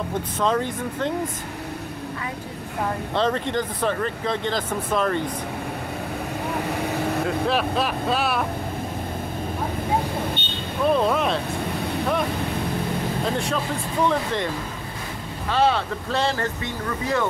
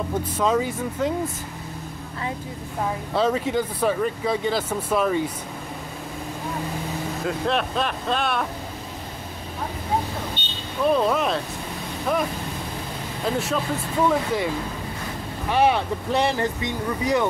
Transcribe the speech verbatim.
With saris and things? I do the saris. Oh, Ricky does the saris. Rick, go get us some saris. Oh, alright. Huh? And the shop is full of them. Ah, the plan has been revealed.